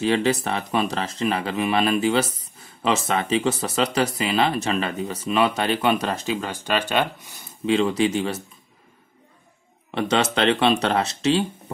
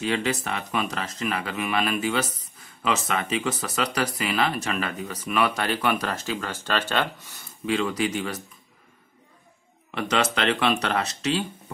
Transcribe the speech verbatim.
Tier day सात को अंतर्राष्ट्रीय नागर विमानन दिवस और सात ही को सशस्त्र सेना झंडा दिवस। नौ तारीख को अंतर्राष्ट्रीय भ्रष्टाचार विरोधी दिवस और दस तारीख को अंतर्राष्ट्रीय